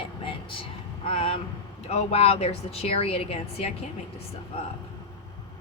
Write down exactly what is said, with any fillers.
Um, oh wow, there's the Chariot again. See, I can't make this stuff up.